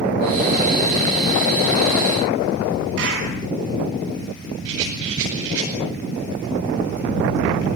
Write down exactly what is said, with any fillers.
(no speech)